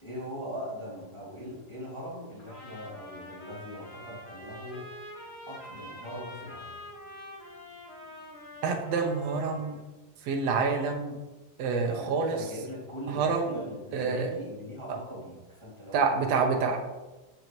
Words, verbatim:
ايه هو اقدم او ايه ايه الهرم اللي احنا او الذي يعتقد انه اقدم هرم في العالم؟ أقدم هرم في العالم آه لا ده انا جايب خالص. لك كل الاسئله هرم اللي قدامي آه دي اللي ليها علاقه بيك، فانت لو بتاع بتاع بتاع